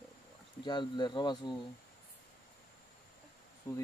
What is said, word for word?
Ya le roba su